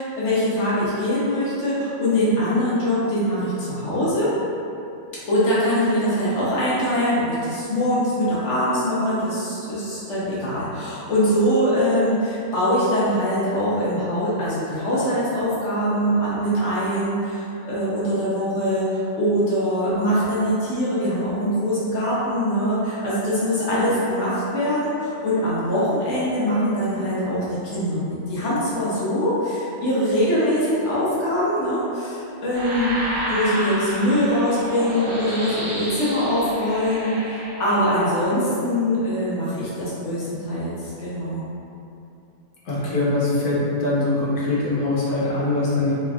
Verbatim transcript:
welchen Pfad ich gehen möchte und den anderen Job, den mache ich zu Hause. Und da kann ich mir das halt auch einteilen, ob ich das morgens, Mittag, abends mache, das ist dann egal. Und so ähm, baue ich dann halt auch im Haus, also die Haushaltsaufgaben ab mit ein äh, unter der Woche oder mache dann die Tiere. Wir haben auch einen großen Garten, ne? Also das muss alles gemacht werden. Und am Wochenende machen dann halt auch die Kinder mit. Die haben zwar so ihre regelmäßigen Aufgaben, ne? Ähm, die müssen jetzt Müll rausbringen oder die müssen ihr Zimmer aufräumen, aber ansonsten äh, mache ich das größtenteils, genau. Okay, aber was fällt dann so konkret im Haushalt an, was dann